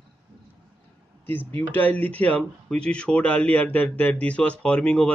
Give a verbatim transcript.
This butyl lithium, which we showed earlier that, that this was forming over